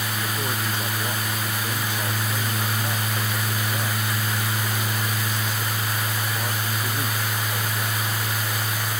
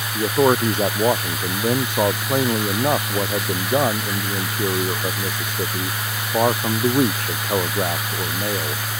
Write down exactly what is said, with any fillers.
The authorities at Washington then saw plainly enough what had been done in the interior of Mississippi, far from the reach of telegraphs or mail.